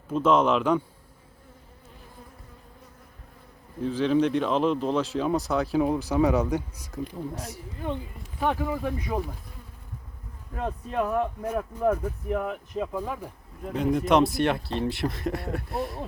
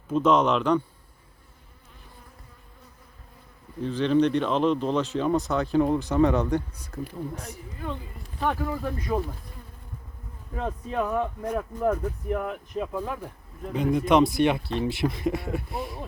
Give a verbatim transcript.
bu dağlardan. Üzerimde bir alı dolaşıyor ama sakin olursam herhalde sıkıntı olmaz. Yok, sakin olursa bir şey olmaz. Biraz siyaha meraklılardır. Siyah şey yaparlar da. Ben de tam siyah giyinmişim. o, o